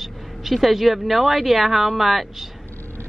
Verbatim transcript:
She says, you have no idea how much